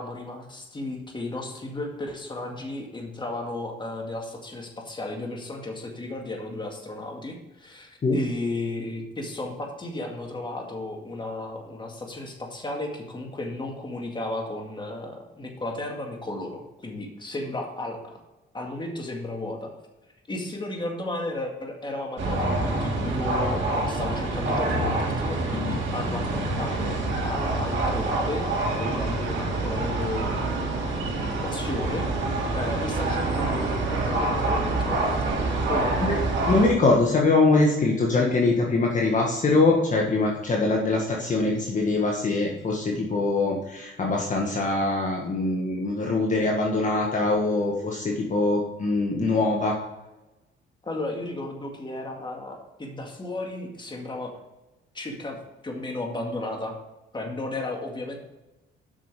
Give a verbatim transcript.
Siamo rimasti che i nostri due personaggi entravano eh, nella stazione spaziale. I due personaggi, non so se ti ricordi, erano due astronauti Sì, e che sono partiti e hanno trovato una, una stazione spaziale che comunque non comunicava con, eh, né con la Terra né con loro. Quindi sembra, al, al momento sembra vuota. E se non ricordo male, era- eravamo arrivati al punto in cui loro eh, stavano cercando terra incognita, quindi hanno attraccato l'aeronave, la loro, la loro nazione, eh, e stanno cercando di entrare dentro Marte. non mi ricordo se avevamo descritto già il pianeta prima che arrivassero, cioè prima cioè della, della stazione che si vedeva se fosse tipo abbastanza mh, rude e abbandonata o fosse tipo mh, nuova. Allora, io ricordo che era che da fuori sembrava circa più o meno abbandonata, cioè non era ovviamente